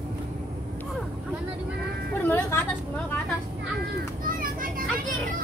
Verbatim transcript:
Mana di mana? Udah mulai ke atas, mulai ke atas. Anjing. Anjing.